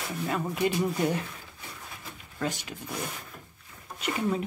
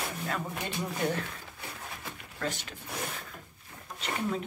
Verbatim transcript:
I'm now getting the rest of the chicken wings.